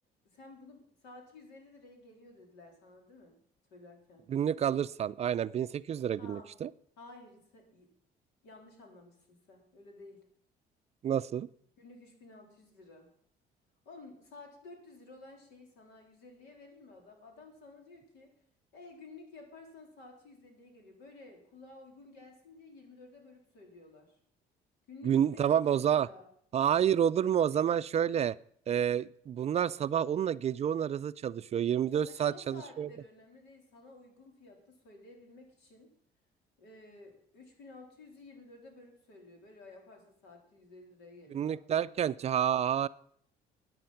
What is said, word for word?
Sen bunu saati yüz elli liraya geliyor dediler sana değil mi? Söylerken. Günlük alırsan aynen bin sekiz yüz lira günlük Ha, işte. hayır sen yanlış anlamışsın sen. Öyle değil. Nasıl? Günlük üç bin altı yüz lira. Oğlum saati dört yüz lira olan şeyi sana yüz elliye verir mi adam? Adam sana diyor ki e, günlük yaparsan saati yüz elliye geliyor. Böyle kulağa uygun gelsin diye yirmi dörde bölüp söylüyorlar. Günlük Gün tamam o yüz elli zaman. lira. Hayır olur mu o zaman şöyle. E, bunlar sabah onla gece on arası çalışıyor. yirmi dört Çalışma saat çalışıyor. saatleri önemli değil. Sana uygun fiyatta söyleyebilmek için e, üç bin altı yüzü yirmi dörde bölüp söylüyor. Böyle yaparsa saati yüz elli liraya geliyor. Günlük derken ha,